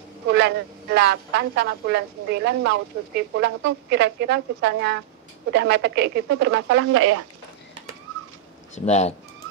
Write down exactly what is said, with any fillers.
bulan delapan sama bulan sembilan mau cuti pulang tuh kira-kira misalnya udah mepet kayak gitu bermasalah nggak ya? Sebentar.